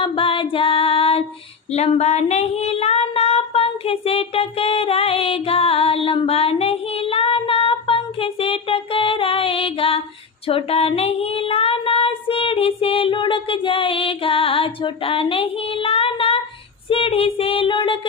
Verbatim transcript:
बाजार। लंबा नहीं लाना पंख से टकराएगा, लंबा नहीं लाना पंख से टकराएगा। छोटा नहीं लाना सीढ़ी से लुढ़क जाएगा, छोटा नहीं लाना सीढ़ी से लुढ़क